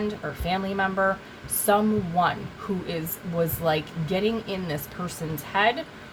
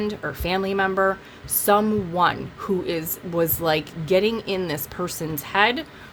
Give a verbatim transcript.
or family member, someone who is was like getting in this person's head